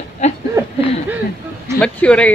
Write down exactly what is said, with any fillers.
Mature